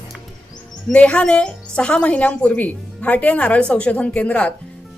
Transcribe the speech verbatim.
नेहाने सहा महिन्यांपूर्वी भाटे नारळ संशोधन केंद्रात